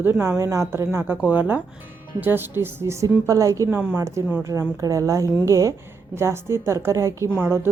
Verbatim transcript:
ಅದು ನಾವೇನು ಆ ಥರ ಏನು ಹಾಕೋಕ್ಕೋಗಲ್ಲ. ಜಸ್ಟ್ ಈ ಸಿಂಪಲ್ಲಾಗಿ ನಾವು ಮಾಡ್ತೀವಿ ನೋಡಿರಿ. ನಮ್ಮ ಕಡೆ ಎಲ್ಲ ಹೀಗೆ ಜಾಸ್ತಿ ತರಕಾರಿ ಹಾಕಿ ಮಾಡೋದು